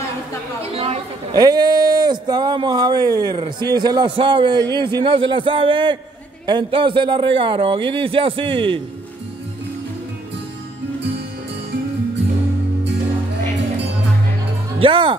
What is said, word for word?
Esta vamos a ver si se la saben, y si no se la saben, entonces la regaron. Y dice así. ¡Ya!